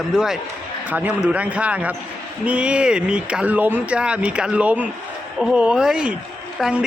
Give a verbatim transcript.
ด้วยคราวนี้มาดูด้านข้างครับนี่มีการล้มจ้ามีการล้มโอ้โหเฮ้ยแต่ง